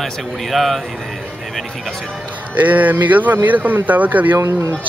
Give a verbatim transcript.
de seguridad y de, de verificación. Eh, Miguel Ramírez comentaba que había un